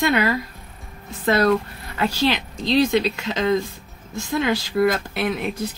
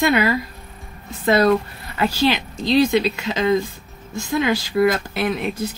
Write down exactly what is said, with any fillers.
center, so I can't use it because the center is screwed up and it just